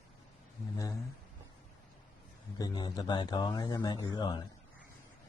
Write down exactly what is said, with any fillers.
นะเป็นไงสบายท้องแล้วใช่ไหมอืออ่อน